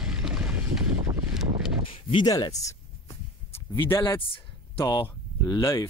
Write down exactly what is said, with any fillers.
Widelec. Widelec to löjw.